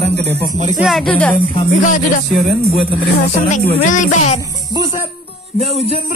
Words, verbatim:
Ke Depok, mari kita dan kami Sharon buat nemenin masyarakat dua jam really bad. Buset, nggak hujan.